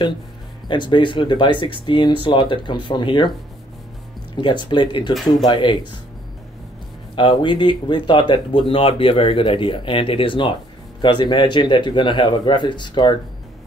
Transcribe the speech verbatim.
And it's basically the by sixteen slot that comes from here gets split into two by eights. Uh, we, we thought that would not be a very good idea, and it is not. Because imagine that you're going to have a graphics card